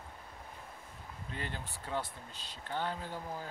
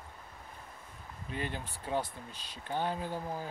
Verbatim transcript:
Приедем с красными щеками домой.